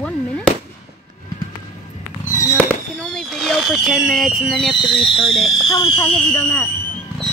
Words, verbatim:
One minute? No, you can only video for ten minutes and then you have to restart it. How many times have you done that?